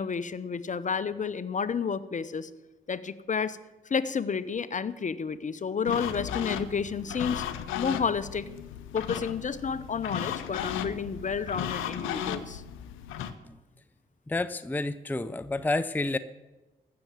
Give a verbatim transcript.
innovation which are valuable in modern workplaces that requires flexibility and creativity. So overall, Western education seems more holistic, focusing just not on knowledge but on building well-rounded individuals. That's very true, but I feel like